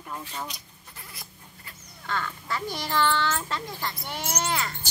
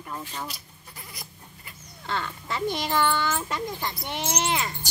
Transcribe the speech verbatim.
Trâu trâu. À, tắm nha con, tắm cho sạch nha.